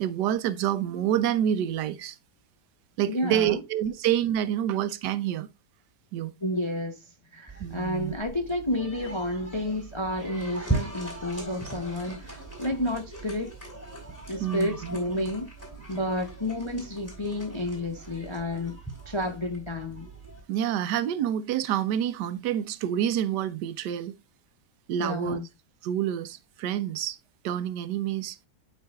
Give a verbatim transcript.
Like walls absorb more than we realize. Like Yeah. they, there's a saying that you know walls can hear you. Yes. And I think like maybe hauntings are emotional echoes of someone, like not spirit spirits Hmm. roaming, but moments replaying endlessly and trapped in time. Yeah, have you noticed how many haunted stories involve betrayal? Yeah. Lovers, rulers, friends, turning enemies.